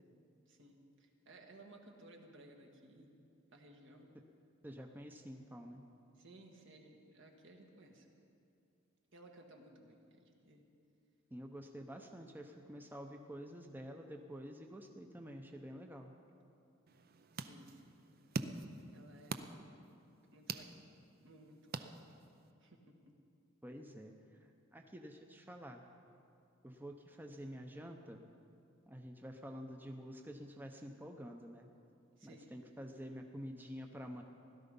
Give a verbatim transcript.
sim. É- Ela é uma cantora do brega daqui, da região. Você já conheci então, né? Sim, sim, a gente- aqui a gente conhece. Ela canta muito bem. A gente, Sim, eu gostei bastante. Aí fui começar a ouvir coisas dela depois e gostei também, achei bem legal. sim, ela é muito legal. Muito legal. Pois é. Aqui, deixa eu te falar. Eu vou aqui fazer minha janta. A gente vai falando de música, a gente vai se empolgando, né? Mas tem Sim, que fazer minha comidinha para amanhã.